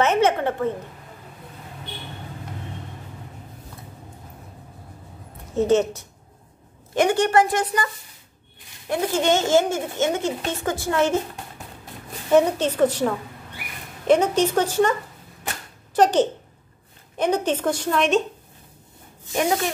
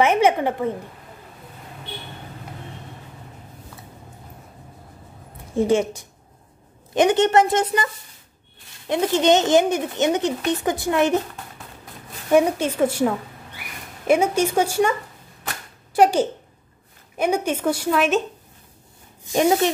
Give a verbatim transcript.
భయం లేకుండా పోయింది. ఇడియట్, ఎందుకు ఈ పని చేసినా? ఎందుకు ఇది ఏంది ఇది ఎందుకు ఇది తీసుకొచ్చినావు? ఇది ఎందుకు తీసుకొచ్చినావు? ఎందుకు తీసుకొచ్చినావు? చక్కి ఎందుకు తీసుకొచ్చినావు? ఇది ఎందుకు